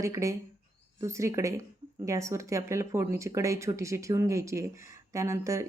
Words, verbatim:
इकडे दुसरीकडे गॅसवरती आपल्याला फोडणीची कढई छोटीशी ठेवून घ्यायची आहे. त्यानंतर